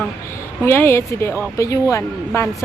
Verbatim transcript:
หมูยาเฮดสิได้ออกไปอยู่อันบ้าน